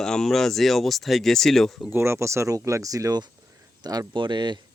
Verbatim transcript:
আমরা যে অবস্থায় গেছিল, গোড়া পচা রোগ লাগছিল, তারপরে